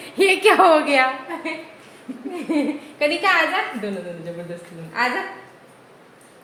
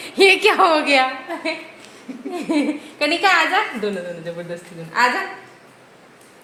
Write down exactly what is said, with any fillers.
ये क्या हो गया? कनिका आजा, दोनों दोनों जबरदस्ती दोनों आजा